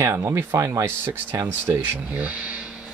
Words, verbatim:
ten. Let me find my six ten station here.